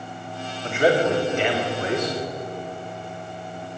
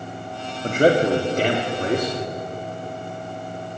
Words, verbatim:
A dreadfully damp place.